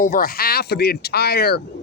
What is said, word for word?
over half of the entire